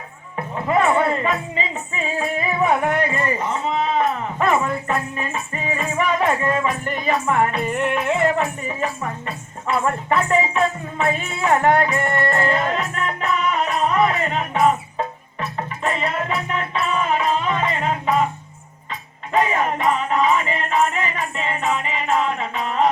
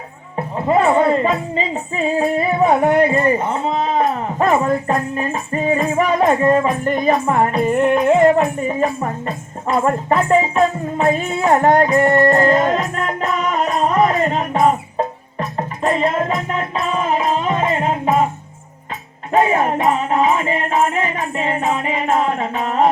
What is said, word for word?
அவள் கண்ணின் சிறிவழகு ஆமா அவள் கண்ணின் சிறிவழகு வள்ளியம்மனே வள்ளியம்மன் அவள் கடை தன்மை அழகு நானே நானே நானே நானே நானே